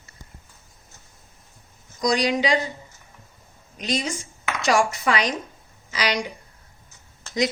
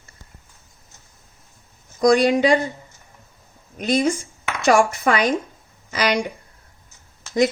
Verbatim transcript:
coriander leaves chopped fine, and little